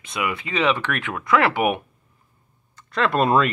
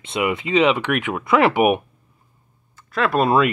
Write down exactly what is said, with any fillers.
So if you have a creature with trample, trample and reach